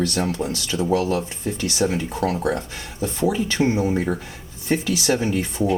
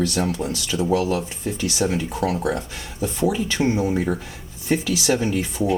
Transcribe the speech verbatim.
resemblance to the well-loved fifty seventy chronograph. The forty-two millimeter fifty seventy-four